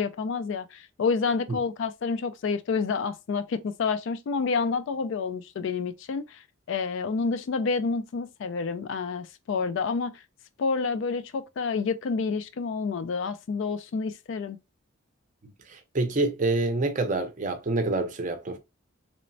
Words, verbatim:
yapamaz ya. O yüzden de kol kaslarım çok zayıftı. O yüzden aslında fitness'a başlamıştım ama bir yandan da hobi olmuştu benim için. Ee, onun dışında badminton'ı severim e, sporda ama sporla böyle çok da yakın bir ilişkim olmadı. Aslında olsun isterim. Peki e, ne kadar yaptın? Ne kadar bir süre yaptın?